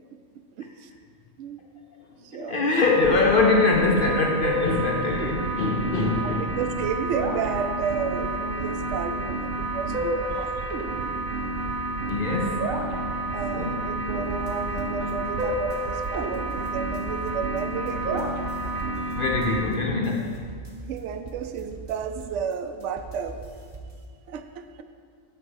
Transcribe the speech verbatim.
What, what did you understand? What did you understand? I think the same thing that uh, you know this cartoon was good. Yes. Uh, it was and then Nobita got this power. Then when he where did he go? Where did he go? Tell me now. He went to Shizuka's uh, bathtub.